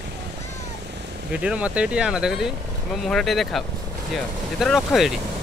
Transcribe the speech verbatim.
video मत ये आन देख मो मुहर टे देखा झील जितने रख ये